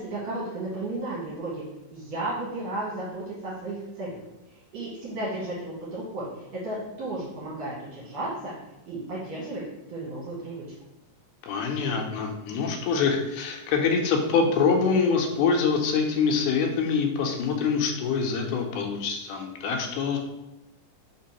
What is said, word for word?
себя короткое напоминание, вроде «я выбираю заботиться о своих целях». И всегда держать его под рукой. Это тоже помогает удержаться и поддерживать твою новую привычку. Понятно. Ну что же, как говорится, попробуем воспользоваться этими советами и посмотрим, что из этого получится. Так что